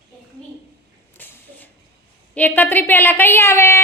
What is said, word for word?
એકત્રી પહેલા કઈ આવે?